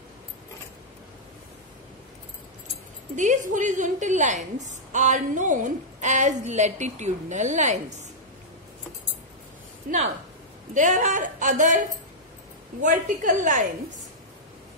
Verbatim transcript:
These horizontal lines are known as latitudinal lines. Now, there are other vertical lines